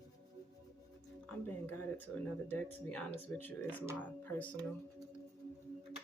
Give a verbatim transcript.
I'm being guided to another deck, to be honest with you. It's my personal